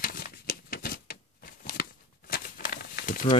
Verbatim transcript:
The